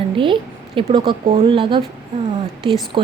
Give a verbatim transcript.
అండి ఇప్పుడు ఒక కోన్ లాగా తీసుకొని